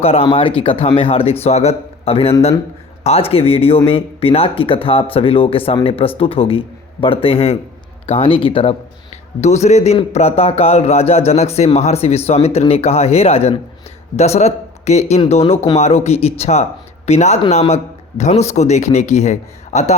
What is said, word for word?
का रामायण की कथा में हार्दिक स्वागत अभिनंदन। आज के वीडियो में पिनाक की कथा आप सभी लोगों के सामने प्रस्तुत होगी। बढ़ते हैं कहानी की तरफ। दूसरे दिन प्रातःकाल राजा जनक से महर्षि विश्वामित्र ने कहा, हे राजन, दशरथ के इन दोनों कुमारों की इच्छा पिनाक नामक धनुष को देखने की है, अतः